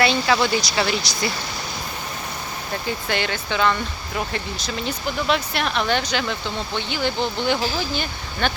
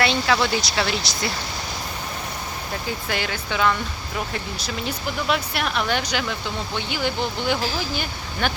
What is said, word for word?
Тенька водичка в річці. Такий цей ресторан трохи більше мені сподобався, але вже ми в тому поїли, бо були голодні. На